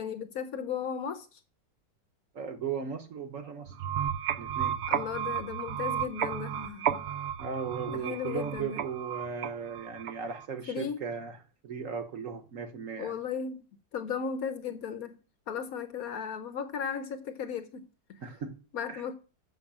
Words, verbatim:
يعني بتسافر جوه مصر؟ آه، جوه مصر وبره مصر الاثنين. الله، ده ده ممتاز جدا ده. اه ده و- حلو وكلهم جدا ده. بيبقوا آه، يعني على حساب فري؟ الشركة فري، اه كلهم مية في المية يعني. والله. طب ده ممتاز جدا ده. خلاص انا كده بفكر اعمل شيفت كارير بعد ما